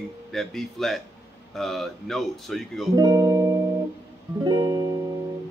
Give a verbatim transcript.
that B flat uh, note. So you can go.